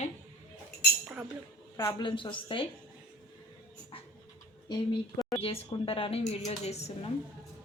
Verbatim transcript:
Problem problems వస్తాయి. ఇవి మీకు కూడా చేసుకుంటారని వీడియో చేస్తున్నాం.